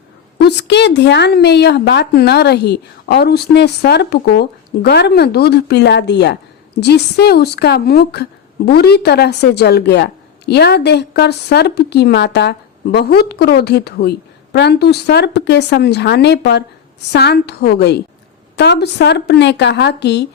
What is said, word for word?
उसके ध्यान में यह बात न रही और उसने सर्प को गर्म दूध पिला दिया, जिससे उसका मुख बुरी तरह से जल गया। यह देखकर सर्प की माता बहुत क्रोधित हुई, परंतु सर्प के समझाने पर शांत हो गई। तब सर्प ने कहा कि